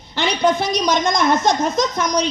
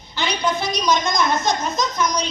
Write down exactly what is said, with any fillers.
आणि प्रसंगी मरणाला हसत हसत सामोरी